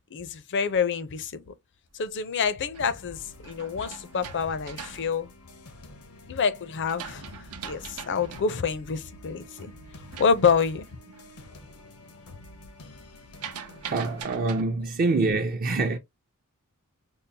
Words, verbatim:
is very, very invisible. So to me, I think that is, you know, one superpower, and I feel if I could have, yes, I would go for invisibility. What about you? Uh, um, same here.